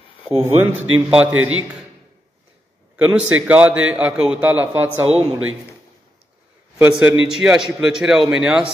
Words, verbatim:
Cuvânt din Pateric că nu se cade a căuta la fața omului. Fățărnicia și plăcerea omenească